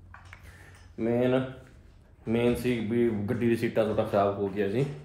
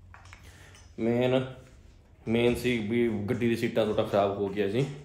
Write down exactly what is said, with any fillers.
Main main ਸੀ ਵੀ ਗੱਡੀ ਦੀ ਸੀਟਾਂ ਥੋੜਾ ਖਰਾਬ ਹੋ ਗਿਆ ਸੀ।